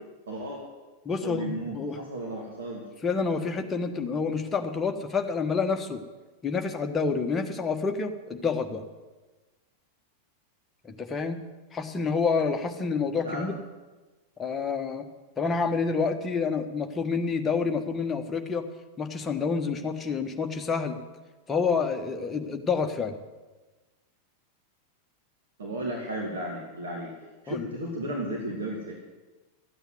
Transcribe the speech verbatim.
بص هو هو فعلا هو في حته ان انت هو مش بتاع بطولات، ففجاه لما لقى نفسه بينافس على الدوري وبينافس على افريقيا اتضغط بقى. انت فاهم؟ حس ان هو حس ان الموضوع كبير. آه طب انا هعمل ايه دلوقتي؟ انا مطلوب مني دوري، مطلوب مني افريقيا، ماتش سان داونز مش ماتش مش ماتش سهل. فهو اتضغط فعلا. قول لي.